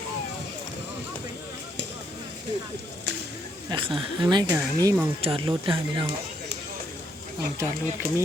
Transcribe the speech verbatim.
นะคะข้างในก็มีหม่องจอดรถได้พี่น้องหม่องจอดรถก็มี